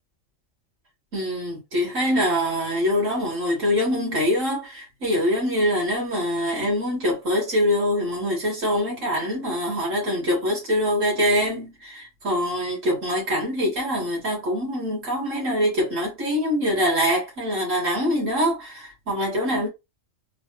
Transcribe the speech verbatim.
Ừ, chị thấy là vô đó mọi người tư vấn cũng kỹ á. Ví dụ giống như là nếu mà em muốn chụp ở studio thì mọi người sẽ show mấy cái ảnh mà họ đã từng chụp ở studio ra cho em. Còn chụp ngoại cảnh thì chắc là người ta cũng có mấy nơi để chụp nổi tiếng giống như Đà Lạt hay là Đà Nẵng gì đó, hoặc là chỗ nào